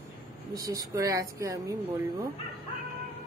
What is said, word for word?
বিশেষ করে আজকে আমি বলবো